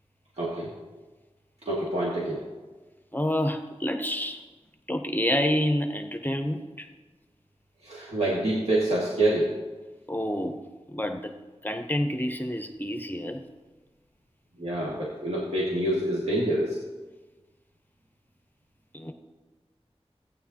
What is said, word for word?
Okay. Okay, point again. Uh, let's talk A I in entertainment. Like deepfakes are scary. Oh, but the content creation is easier. Yeah, but you know, fake news is dangerous.